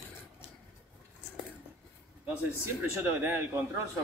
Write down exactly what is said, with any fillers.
Entonces siempre yo tengo que tener el control sobre